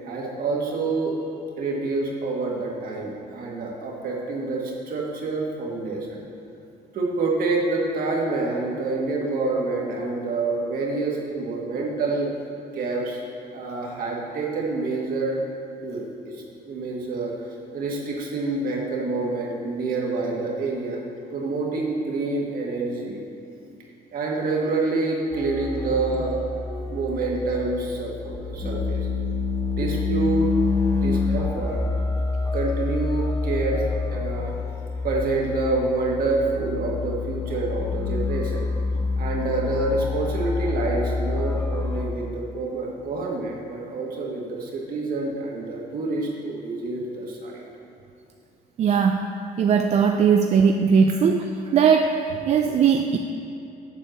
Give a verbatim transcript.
has also reduced over the time and uh, affecting the structural foundation. To protect the Taj Mahal, the Indian government and the various environmental camps uh, have taken major uh, is- means, uh, restricting vehicle movement nearby the area, promoting green energy and regularly clearing the momentum surf- surface. Dispute discomfort, continue cares, uh, present the wonderful of the future of the generation. And uh, the responsibility lies not only with the gov- government but also with the citizen and the tourist who visit the site. Yeah, your thought is very grateful that yes, we